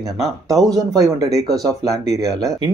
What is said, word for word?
thousand five hundred acres of land ஏரியால